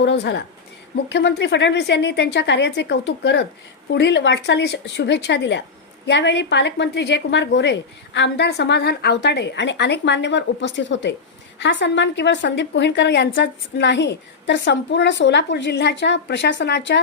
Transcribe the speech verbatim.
गौरव झाला. मुख्यमंत्री फडणवीस यांनी त्यांच्या कार्याचे कौतुक करत पुढील वाटचालीस शुभेच्छा दिल्या. यावेळी पालकमंत्री जयकुमार गोरे, आमदार समाधान आवताडे आणि अनेक मान्यवर उपस्थित होते. हा सन्मान केवळ संदीप कोहिनकर यांचाच नाही तर संपूर्ण सोलापूर जिल्ह्याच्या प्रशासनाच्या